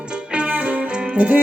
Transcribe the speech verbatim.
(no speech)